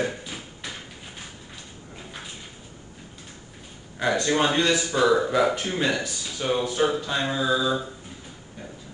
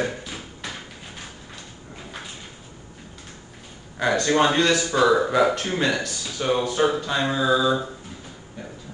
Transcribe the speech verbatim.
Alright, so you want to do this for about two minutes. So start the timer